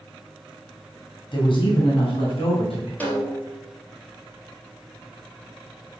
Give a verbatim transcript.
There was even enough left over to